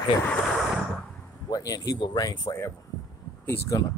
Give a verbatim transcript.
heaven, wherein he will reign forever. He's going to